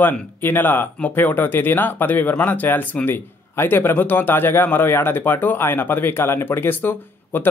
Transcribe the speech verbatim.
One ఈ నెల ముప్పై ఒకటవ తేదీన పదవీ విరమణ చేయాల్సి ఉంది. అయితే ప్రభుత్వం తాజాగా మరో ఏడాది పాటు ఆయన పదవీ కాలాన్ని పొడిగిస్తూ ఉత్తర్వులు